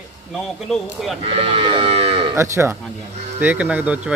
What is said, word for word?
ਨੌ ਕਿਲੋ ਹੋਊ, ਕੋਈ ਅੱਠ ਕਿਲੋ ਮੰਗ ਲਿਆ। ਅੱਛਾ ਹਾਂਜੀ ਹਾਂਜੀ। ਤੇ ਕਿੰਨਾ ਕੁ ਦੁੱਧ